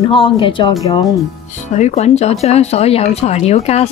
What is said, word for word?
康嘅作用。水滾咗，將所有材料加